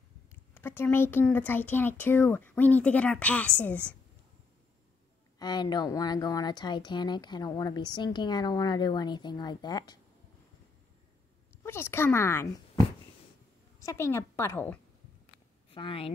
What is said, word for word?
But they're making the Titanic too. We need to get our passes. I don't want to go on a Titanic. I don't want to be sinking. I don't want to do anything like that. Well, just come on. Stop being a butthole. Fine.